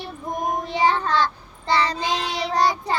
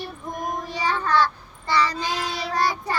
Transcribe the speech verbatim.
भूयः तमेव च